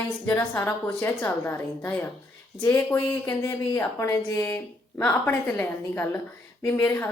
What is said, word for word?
ਜਿਹੜਾ ਸਾਰਾ ਕੁਛ ਹੈ ਚੱਲਦਾ ਰਹਿੰਦਾ ਆ। ਜੇ ਕੋਈ ਕਹਿੰਦੇ ਵੀ ਆਪਣੇ ਜੇ ਮੈਂ ਆਪਣੇ ਤੇ ਲੈਣ ਦੀ ਗੱਲ ਵੀ ਮੇਰੇ